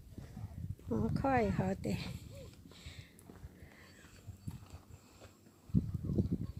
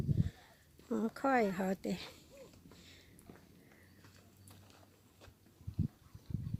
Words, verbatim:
หอคอยหอเตะ